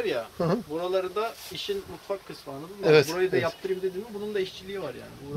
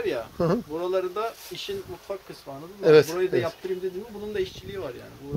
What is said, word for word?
ya, hı hı. Buralarında işin mutfak kısmı, anladın mı? Evet, burayı da evet. yaptırayım dedim mi bunun da işçiliği var yani. Bu